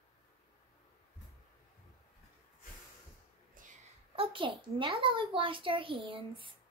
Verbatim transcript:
Okay, now that we've washed our hands,